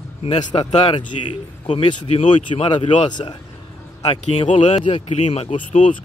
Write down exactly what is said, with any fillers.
Nesta tarde, começo de noite maravilhosa, aqui em Rolândia, clima gostoso.